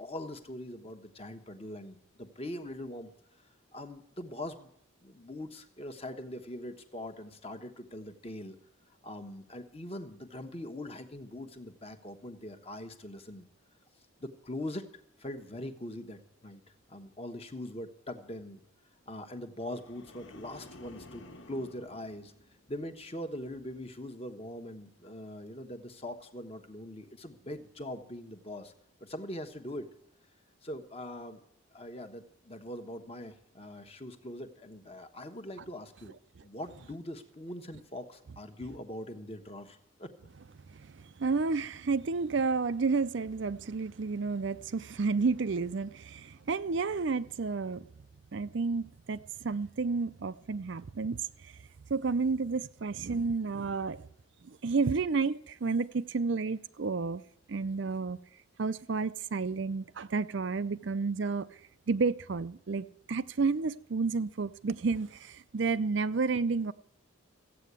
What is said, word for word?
all the stories about the giant puddle and the brave little worm. Um, the boss boots, you know, sat in their favorite spot and started to tell the tale. Um, and even the grumpy old hiking boots in the back opened their eyes to listen. The closet felt very cozy that night. Um, all the shoes were tucked in, uh, and the boss boots were the last ones to close their eyes. They made sure the little baby shoes were warm and uh, you know that the socks were not lonely. It's a big job being the boss, but somebody has to do it. So um, uh, yeah, that that was about my uh, shoes closet, and uh, I would like to ask you, what do the spoons and forks argue about in their drawer? Uh, I think uh, what you have said is absolutely, you know, that's so funny to listen. And yeah, it's, uh, I think that's something often happens. So, coming to this question, uh, every night when the kitchen lights go off and the house falls silent, the drawer becomes a debate hall. Like, that's when the spoons and forks begin their never ending